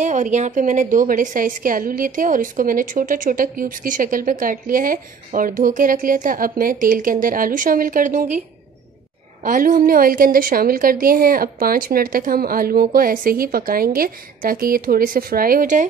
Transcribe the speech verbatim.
और यहाँ पे मैंने दो बड़े साइज़ के आलू लिए थे और इसको मैंने छोटा छोटा क्यूब्स की शक्ल में काट लिया है और धो के रख लिया था। अब मैं तेल के अंदर आलू शामिल कर दूँगी। आलू हमने ऑयल के अंदर शामिल कर दिए हैं। अब पाँच मिनट तक हम आलूओं को ऐसे ही पकाएंगे ताकि ये थोड़े से फ्राई हो जाए।